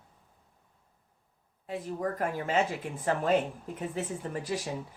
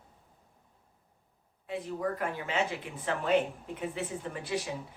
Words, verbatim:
as you work on your magic in some way, because this is the magician